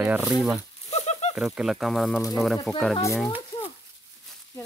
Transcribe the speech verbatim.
allá arriba. Creo que la cámara no los logra enfocar bien.